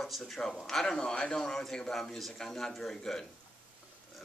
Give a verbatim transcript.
What's the trouble? I don't know. I don't know anything about music. I'm not very good.